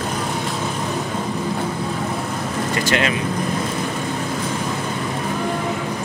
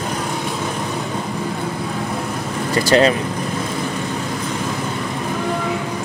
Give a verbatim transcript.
cho trẻ em.